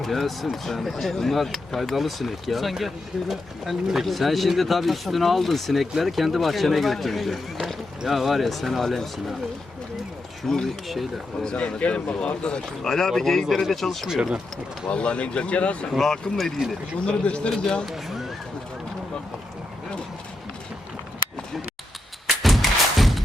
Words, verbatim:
Gelsin sen. Bunlar faydalı sinek ya. Sen gel. Peki sen şimdi tabii üstüne aldın sinekleri kendi bahçene götürdün. Ya var ya sen alemsin ha. Şunu bir şeyle. Ali abi geyiklere de çalışmıyor. Vallahi ne güzel. Gel Hasan. Rakımla ilgili. Onları besleriz ya.